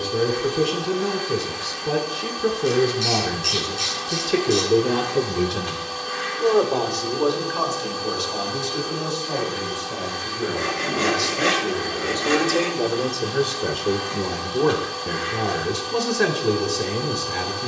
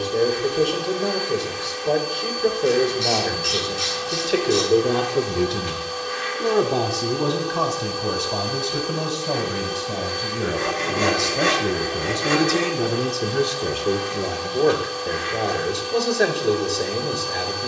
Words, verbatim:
very proficient in metaphysics, but she prefers modern physics, particularly that of Newton. Uribasi was in constant correspondence with the most celebrated scholars of Europe, and especially with those who retained eminence in her special line of work. Their daughters was essentially the same as that of